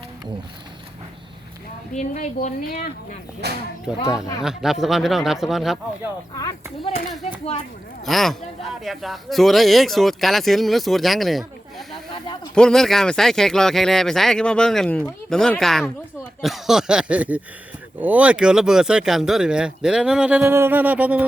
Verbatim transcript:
ดินไว้บนเนี่ยนั่นจวดจ้านะนะดับสกอนพี่น้องดับสกอนครับอ้าวสูตรอะไรอีกสูตรกาลสินธุ์หรือสูตรยังกันนี่พูดเมื่อการไปใส่แขกรอแขกแลไปใส่ขึ้นมาเบิ้งกันดำเนินการโอ้ยเกือบระเบิดใส่กันตัวดิแม่เดี๋ยวนั่นนั่นนั่นนั่น